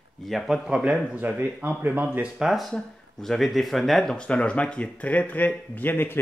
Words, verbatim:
Il n'y a pas de problème, vous avez amplement de l'espace. Vous avez des fenêtres, donc c'est un logement qui est très, très bien éclairé.